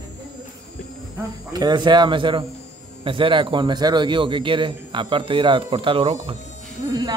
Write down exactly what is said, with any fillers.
¿Qué desea, mesero? Mesera, con el mesero digo, ¿qué quiere? Aparte de ir a cortar los orocos. No.